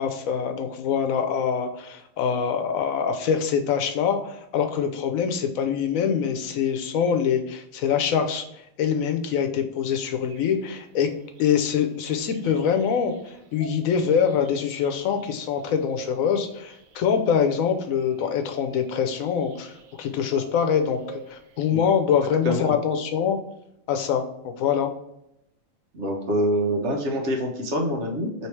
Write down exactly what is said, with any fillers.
à fa donc voilà, à à à à faire ces tâches-là, alors que le problème, c'est pas lui-même, mais ce sont les c'est la charge elle-même qui a été posée sur lui et et ce ceci peut vraiment lui guider vers des situations qui sont très dangereuses, comme par exemple, heu, dans être en dépression ou quelque chose pareil. Donc, pour moi, on doit vraiment faire Clairement. attention à ça. Donc voilà. Donc, heu, là, j'ai mon téléphone qui sonne, mon ami.